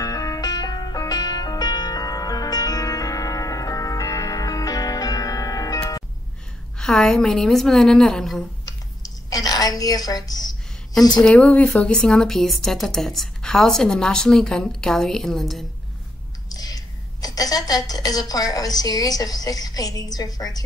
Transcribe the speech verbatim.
Hi, my name is Milena Naranjo. And I'm Lia Fritz. And today we'll be focusing on the piece Tête-à-Tête, housed in the National Gallery in London. Tête-à-Tête is a part of a series of six paintings referred to